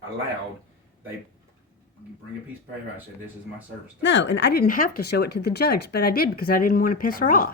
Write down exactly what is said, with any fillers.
allowed, they you bring a piece of paper out and say, this is my service dog. No, and I didn't have to show it to the judge, but I did because I didn't want to piss her off.